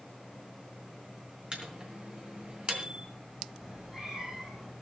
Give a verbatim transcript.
(no speech)